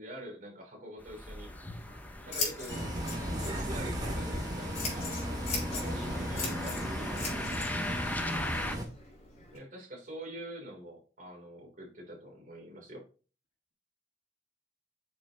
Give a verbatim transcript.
であるなんか箱ごと一緒になんかよくいや確かそういうのもあの送ってたと思いますよ。